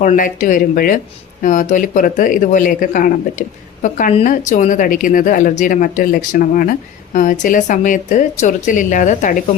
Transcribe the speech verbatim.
Contact വരുമ്പോൾ തൊലിപ്പുറത്ത് ഇതുപോലെയൊക്കെ കാണാൻ പറ്റും. അപ്പോൾ കണ്ണ് ചുവന്ന് തടിക്കുന്നത് അലർജിയുടെ മറ്റൊരു ലക്ഷണമാണ്. ചില സമയത്ത് ചൊറിച്ചിലില്ലാതെ തടിപ്പ്